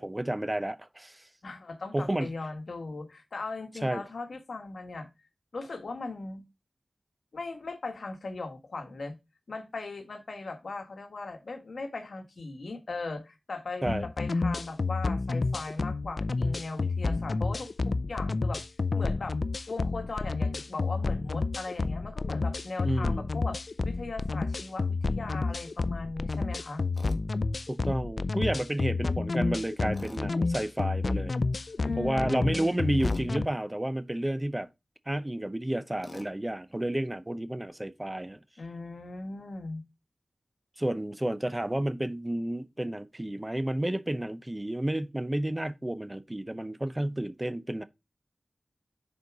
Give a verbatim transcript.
ผมก็จำไม่ได้แล้ว ต้องกลับไปเพราะว่ามัน ย้อนดู แต่เอาจรใชิง ๆ แล้ว่ เท่าที่ฟังมาเนี่ย รู้สึกว่ามัน ไม่ ไม่ไปทางสยองขวัญเลย มันไป มันไปแบบว่า เขาเรียกว่าอะไร ไม่ ไม่ไปทางผี เออ แต่ไป ใชแต่ไป่ ทางแบบว่าไซไฟมากกว่า อิงแนววิทยาศาสตร์ เพราะว่าทุก ทุกอย่างคือแบบ เหมือนแบบวงโคจร อย่าง อย่างที่บอกว่าเหมือนมด อะไรอย่างเงี้ย มันก็เหมือนแบบแนวอืทางแบบพวกแบบม วิทยาศาสตร์ ชีววิทยา อะไรประมาณนี้ ใช่ไหมคะ? ถูกต้อง ทุกอย่างมันเป็นเหตุเป็นผลกัน มันเลยกลายเป็นหนังไซไฟไปเลย อืเพราะว่าเราไม่รู้ว่ามันมีอยู่จริงหรือเปม ล่า แต่ว่ามันเป็นเรื่องที่แบบอ้างอิงกับวิทยาศาสตร์หลาย ๆ อย่าง เขาเลยเรียกหนังพวกนี้ว่าหนังไซไฟครับ อืม ส่วน ส่วนจะถามว่ามันเป็น เป็นหนังผีไหม มันไม่ได้เป็นหนังผี มันไม่ได้ มันไม่ได้น่ากลัวเหมือนหนังผี แต่มันค่อนข้างตื่นเต้น เป็นหนัง